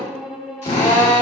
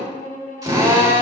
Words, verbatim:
(no speech)